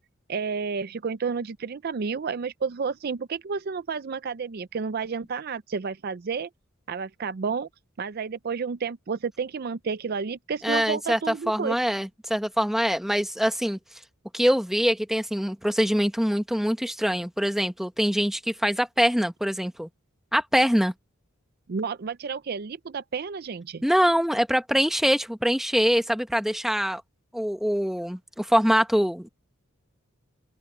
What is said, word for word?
é, ficou em torno de trinta mil. Aí meu esposo falou assim: por que que você não faz uma academia? Porque não vai adiantar nada. Você vai fazer, aí vai ficar bom, mas aí depois de um tempo você tem que manter aquilo ali, porque senão É, de volta certa tudo depois. forma é, de certa forma é, mas assim, o que eu vi é que tem assim um procedimento muito, muito estranho. Por exemplo, tem gente que faz a perna, por exemplo. A perna. No- Vai tirar o quê? Lipo da perna, gente? Não, é pra preencher, tipo, preencher, sabe, pra deixar o, o, o formato